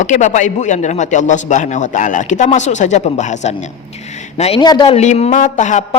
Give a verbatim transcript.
Oke Bapak Ibu yang dirahmati Allah Subhanahu wa taala, kita masuk saja pembahasannya. Nah, ini ada lima tahapan